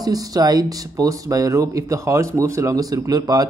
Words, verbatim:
is tied post by a rope. If the horse moves along a circular path